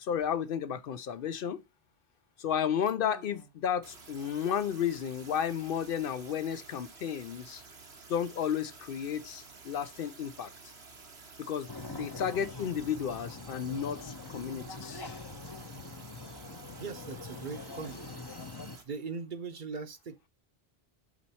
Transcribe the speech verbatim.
sorry, how we think about conservation. So I wonder if that's one reason why modern awareness campaigns don't always create lasting impact because they target individuals and not communities. Yes, that's a great point. The individualistic